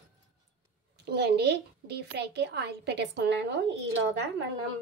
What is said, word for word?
ఇంకండి డీప్ ఫ్రైకి ఆయిల్ పెట్టేసుకున్నాను. ఈలోగా మనం